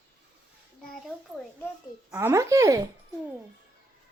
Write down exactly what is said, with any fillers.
আমাকে?